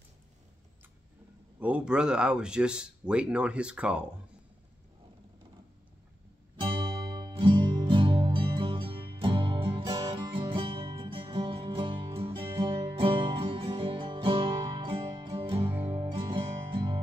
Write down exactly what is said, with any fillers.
Oh, brother, I was just waiting on his call.